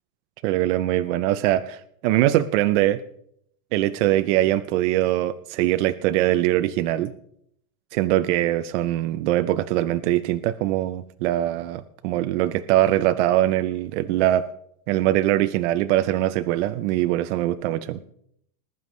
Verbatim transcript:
Yo creo que lo es muy bueno. O sea, a mí me sorprende el hecho de que hayan podido seguir la historia del libro original, siendo que son dos épocas totalmente distintas, como, la, como lo que estaba retratado en el, en la, en el material original y para hacer una secuela, y por eso me gusta mucho.